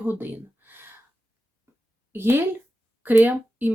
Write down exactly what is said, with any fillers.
годин. Гель, крем і